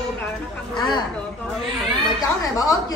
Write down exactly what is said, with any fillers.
À, mà chó này bỏ ốp chưa?